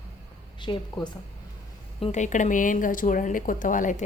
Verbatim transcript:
Shape కోసం. ఇంకా ఇక్కడ మెయిన్గా చూడండి, కొత్త వాళ్ళైతే